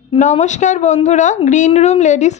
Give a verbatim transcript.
नमस्कार बंधुरा green room ladies